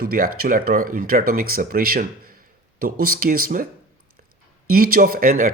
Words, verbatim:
to the actual इंटरएटॉमिक separation, तो उस case में ईच ऑफ एन